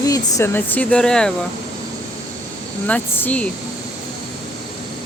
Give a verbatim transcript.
Дивіться на ці дерева. На ці.